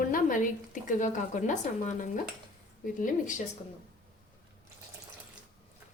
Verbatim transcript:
మరి తిక్కగా కాకుండా సమానంగా వీటిని మిక్స్ చేసుకుందాం.